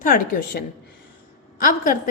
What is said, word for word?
third question अब करते